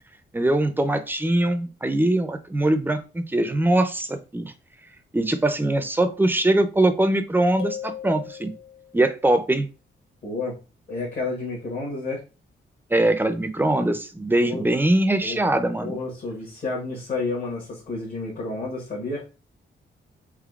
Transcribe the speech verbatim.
entendeu? Um tomatinho, aí um molho branco com queijo. Nossa, filho. E tipo assim, é só tu chega, colocou no micro-ondas, tá pronto, filho. E é top, hein? Boa. É aquela de micro-ondas, é? É aquela de micro-ondas, bem, Porra, bem recheada, mano. Porra, eu sou viciado nisso aí, mano, essas coisas de micro-ondas, sabia?